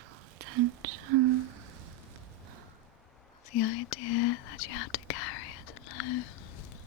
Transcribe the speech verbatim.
tension, the idea that you have to carry it alone.